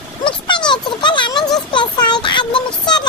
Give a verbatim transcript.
mix పని వచ్చేది lemon juice plus salt అది మిక్స్చర్